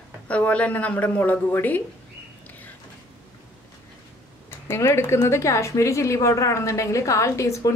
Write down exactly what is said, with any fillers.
അതുപോലെ തന്നെ നമ്മുടെ മുളക് പൊടി. നിങ്ങൾ എടുക്കുന്നത് കാശ്മീരി ചില്ലി പൗഡർ ആണെന്നുണ്ടെങ്കിൽ കാൽ ടീസ്പൂൺ